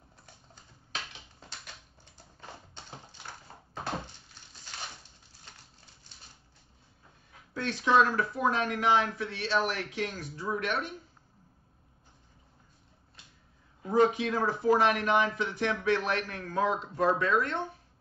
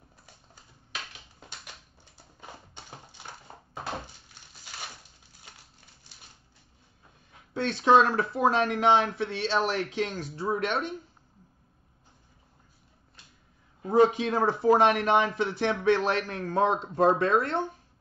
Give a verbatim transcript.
Base card number to four ninety-nine for the L A Kings, Drew Doughty. Rookie number to four ninety-nine for the Tampa Bay Lightning, Mark Barberio.